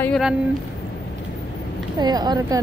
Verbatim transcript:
sayuran kayak organ.